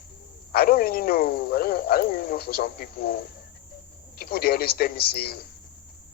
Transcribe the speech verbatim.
I don't really know. I don't I don't really know for some people. People they always tell me say